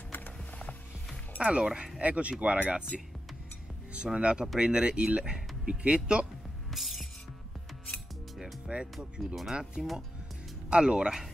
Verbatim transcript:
Allora, eccoci qua ragazzi, sono andato a prendere il picchetto, perfetto, chiudo un attimo. Allora,